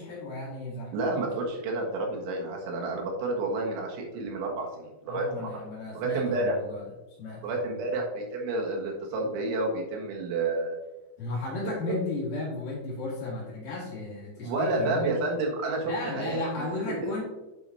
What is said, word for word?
حلوة يعني زي لا ما حموتة. تقولش كده، أنت راجل زي العسل. أنا أنا باطارد والله من عشيقتي اللي من أربع سنين لغاية اه ما انا النهارده، ما انا لغاية سمعت عن امبارح. الموضوع ده، سمعت لغاية اه. امبارح بيتم ال- الاتصال بيا وبيتم ال ما حضرتك مدي باب ومدي فرصة، ما ترجعش ولا تشتكي باب يا بقى. فندم، أنا شفت لا لا لا، حياتي حضرتك كنت